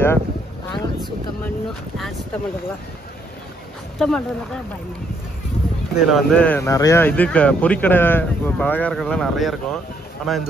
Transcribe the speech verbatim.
வாங்க சுத்தம் பண்ணணும். நான் சுத்தம் பண்ணுறதுலாம் சுத்தம் பண்ணுறது தான் பயந்து. இதில் வந்து நிறையா இது பொறிக்கடை பலகார கடைலாம் நிறையா இருக்கும். ஆனால் இந்த